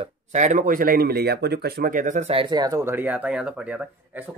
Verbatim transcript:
Side में कोई सिलाई नहीं मिलेगी आपको। जो कस्टमर कहते हैं सर साइड से यहाँ से उधड़ आता है, यहाँ से फट जाता है, ऐसा